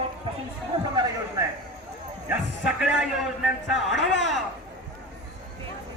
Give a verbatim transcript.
पासून सुरू होणाऱ्या योजना आहे, या सगळ्या योजनांचा आढावा